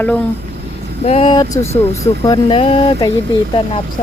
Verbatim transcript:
ลงเบิดสู่สู่สุคนเด้อก็ยินดีต้อนรับ